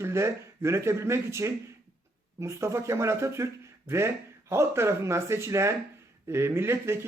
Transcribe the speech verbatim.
şekilde yönetebilmek için Mustafa Kemal Atatürk ve halk tarafından seçilen e, milletvekili